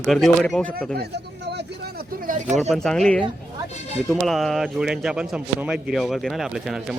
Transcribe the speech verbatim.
गर्दी वगैरे पाहू शकता तुम्ही. जोड पण चांगली आहे. मी तुम्हाला जोड्यांच्या पण संपूर्ण माहिती गिऱ्या वगैरे देणार आहे आपल्या चॅनलच्या.